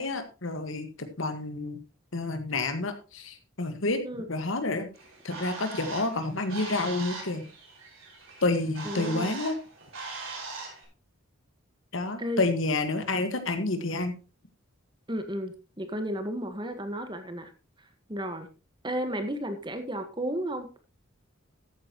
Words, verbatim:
á, rồi kịch bằng ờ, nạm á, rồi huyết, Ừ. rồi hết rồi đó. Thực ra có chỗ còn không ăn với rau nữa kìa. Tùy tùy Ừ. quán lắm. Đó, Ê, tùy nhà nữa, ai thích ăn gì thì ăn. ừ ừ, vậy coi như là bún bò Huế là tao nói lại rồi nè. Rồi, ê mày biết làm chả giò cuốn không?